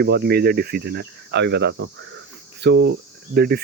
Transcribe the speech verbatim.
बहुत major decision है, अभी बताता हूँ। So the